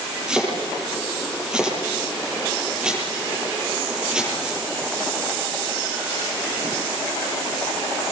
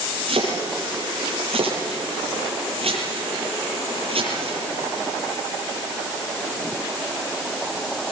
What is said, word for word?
(no speech)